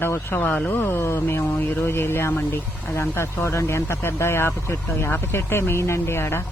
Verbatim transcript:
ఉత్సవాలు మేము ఈరోజు వెళ్ళామండి. అదంతా చూడండి ఎంత పెద్ద యాప చెట్టు. యాప చెట్టే మెయిన్ అండి ఆడ.